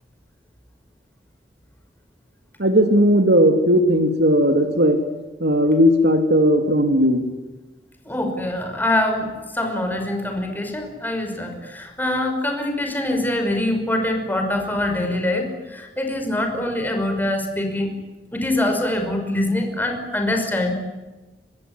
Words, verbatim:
I just know the few things. Uh, that's why uh, we will start uh, from you. Okay, I have some knowledge in communication. I will start. Uh, communication is a very important part of our daily life. It is not only about uh, speaking, it is also about listening and understand.